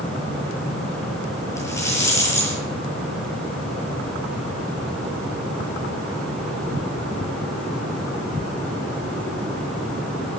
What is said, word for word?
(no speech)